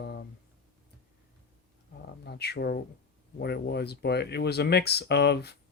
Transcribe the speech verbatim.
Um, I'm not sure what it was, but it was a mix of